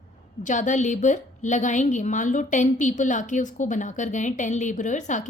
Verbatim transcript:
ज़्यादा लेबर लगाएंगे, मान लो टेन पीपल आके उसको बनाकर गए, टेन लेबरर्स आके